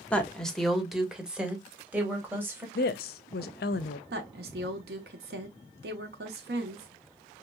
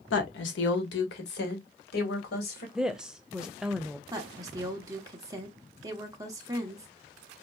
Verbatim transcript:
But, as the old Duke had said, they were close friends. This was Eleanor. But, as the old Duke had said, they were close friends.